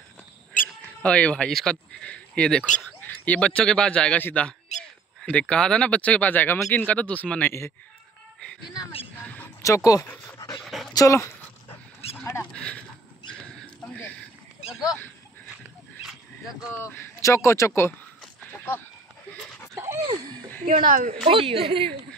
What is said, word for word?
अरे भाई इसका ये देखो, ये बच्चों के पास जाएगा सीधा। देख कहा था ना बच्चों के पास जाएगा, मैं कि इनका तो दुश्मन है ये चोको। चलो चोको चोको क्यों ना वीडियो